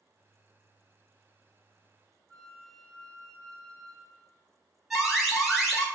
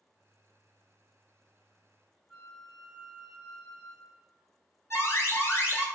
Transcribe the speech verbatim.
(no speech)